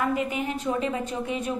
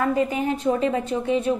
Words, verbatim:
नाम देते हैं छोटे बच्चों के जो